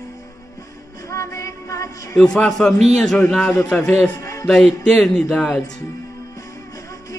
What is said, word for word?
Eu faço a minha jornada através da eternidade.